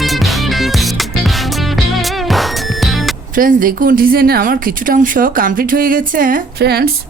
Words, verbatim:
Friends দেখুন ডিজাইনের আমার কিছুটা অংশ কমপ্লিট হয়ে গেছে ফ্রেন্ডস।